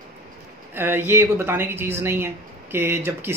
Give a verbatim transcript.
ये कोई बताने की चीज़ नहीं है कि जब किसी